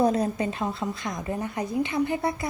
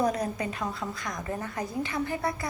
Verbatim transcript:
ตัวเรือนเป็นทองคำขาวด้วยนะคะยิ่งทำให้ปากกา